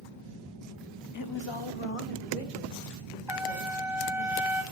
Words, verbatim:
It was all wrong in the original.